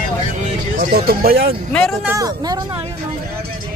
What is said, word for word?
Matutumba yan. Meron na, meron na yun.